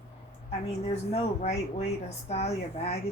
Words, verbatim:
I mean, there's no right way to style your bag.